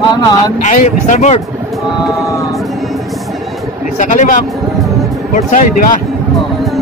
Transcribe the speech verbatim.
Kanan. Ay, starboard. Ah. Uh, sa kaliwa. Port side, di ba? Oo.